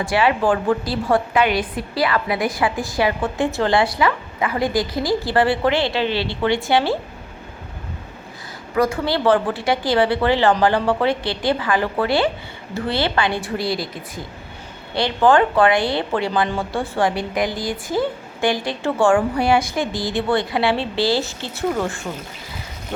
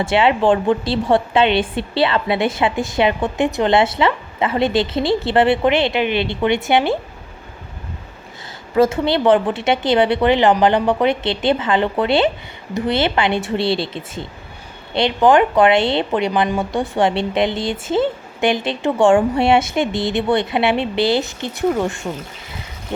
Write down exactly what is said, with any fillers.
মজার বরবটি ভর্তার রেসিপি আপনাদের সাথে শেয়ার করতে চলে আসলাম। তাহলে দেখে নিই কীভাবে করে এটা রেডি করেছি আমি। প্রথমে বরবটিটাকে এভাবে করে লম্বা লম্বা করে কেটে ভালো করে ধুয়ে পানি ঝরিয়ে রেখেছি। এরপর কড়াইয়ে পরিমাণ মতো সয়াবিন তেল দিয়েছি। তেলটা একটু গরম হয়ে আসলে দিয়ে দেব এখানে আমি বেশ কিছু রসুন।